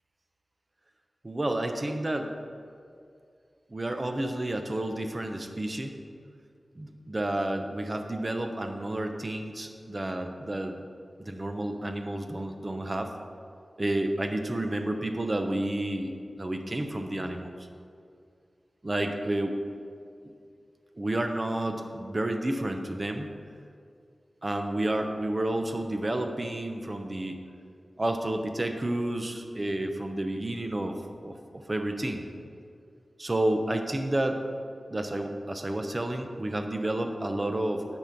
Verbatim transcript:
Well, I think that we are obviously a total different species, that we have developed another things that that the normal animals don't don't have. Uh, I need to remember people that we that we came from the animals. Like uh, we are not very different to them, and we are we were also developing from the Australopithecus uh, from the beginning of, of, of everything. So I think that as I as I was telling, we have developed a lot of